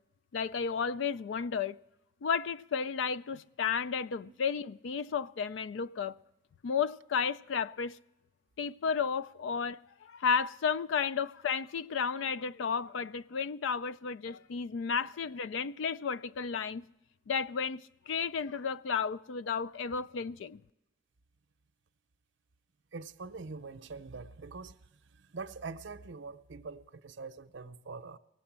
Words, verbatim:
Like I always wondered what it felt like to stand at the very base of them and look up. Most skyscrapers taper off or have some kind of fancy crown at the top, but the Twin Towers were just these massive, relentless vertical lines that went straight into the clouds without ever flinching. It's funny you mentioned that because that's exactly what people criticized them for. Uh,